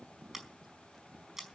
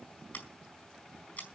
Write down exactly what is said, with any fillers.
(no speech)